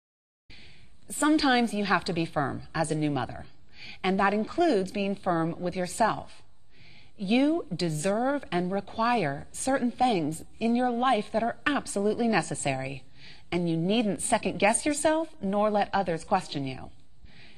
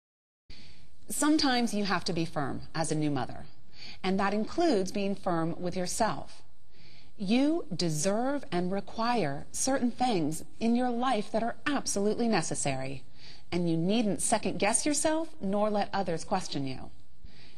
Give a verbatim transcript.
Sometimes you have to be firm as a new mother, and that includes being firm with yourself. You deserve and require certain things in your life that are absolutely necessary, and you needn't second-guess yourself nor let others question you.